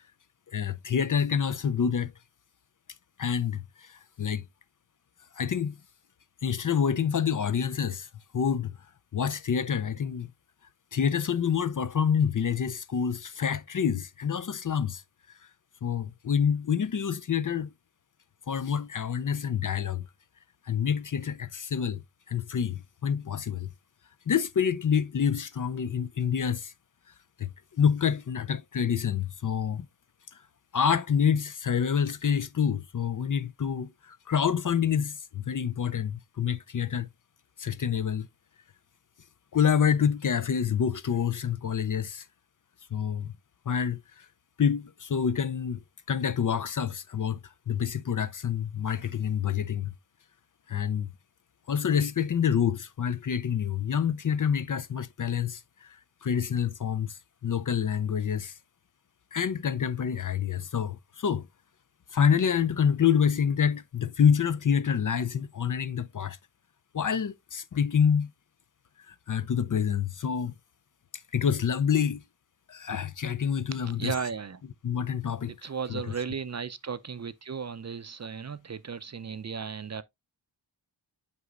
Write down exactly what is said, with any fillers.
Uh, theater can also do that. And like, I think instead of waiting for the audiences who would watch theater, I think theater should be more performed in villages, schools, factories, and also slums. So we, we need to use theater for more awareness and dialogue, and make theater accessible and free when possible. This spirit li- lives strongly in India's like Nukkat Natak tradition. So art needs survival skills too. So we need to crowdfunding is very important to make theater sustainable. Collaborate with cafes, bookstores, and colleges. So where peop- so we can conduct workshops about the basic production, marketing, and budgeting, and also respecting the roots while creating new. Young theatre makers must balance traditional forms, local languages, and contemporary ideas. So, so finally, I want to conclude by saying that the future of theatre lies in honoring the past while speaking uh, to the present. So, it was lovely uh, chatting with you about Yeah, this yeah, yeah. important topic. It was a Because really nice talking with you on this, uh, you know, theaters in India and uh,